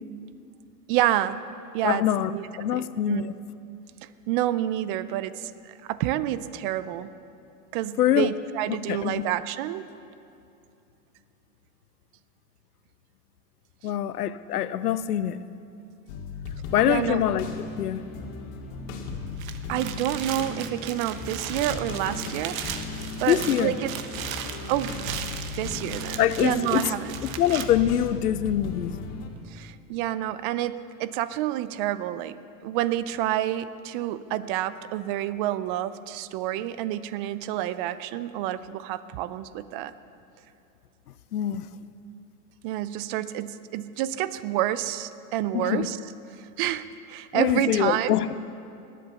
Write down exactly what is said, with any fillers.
Yeah, yeah, I've it's not. I've not seen mm. it. No, me neither. But it's apparently it's terrible because they tried to okay. do live action. Wow, I, I I've not seen it. Why did yeah, it come no. out like this year? I don't know if it came out this year or last year, but this year. like it. Oh, this year then. Like yeah, it's, no, it's, I haven't. It's one of the new Disney movies. Yeah, no, and it it's absolutely terrible. Like when they try to adapt a very well loved story and they turn it into live action, a lot of people have problems with that. Mm. Yeah, it just starts. It's it just gets worse and worse every time.